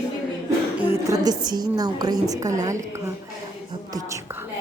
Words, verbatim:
І традиційна українська лялька птичка.